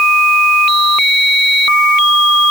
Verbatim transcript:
(no speech)